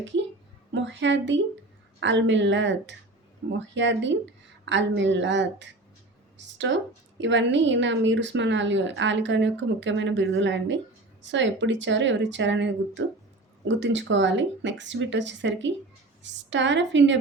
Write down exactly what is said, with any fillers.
কি মুহ্যিদ্দিন আল মিল্লাত, ముహ్యద్దీన్ అల్ మిల్లాత్. సో ఇవన్నీ ఈయన మీర్ ఉస్మాన్ అలీ అలీ ఖాన్ యొక్క ముఖ్యమైన బిరుదులు అండి. సో ఎప్పుడు ఇచ్చారు, ఎవరు ఇచ్చారు అనేది గుర్తు గుర్తుంచుకోవాలి. నెక్స్ట్ బిట్ వచ్చేసరికి స్టార్ ఆఫ్ ఇండియా